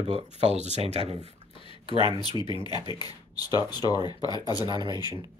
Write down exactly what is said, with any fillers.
but follows the same type of grand sweeping epic st story, but as an animation.